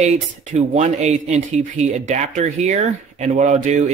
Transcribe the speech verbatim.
eight to one eighth N T P adapter here, and what I'll do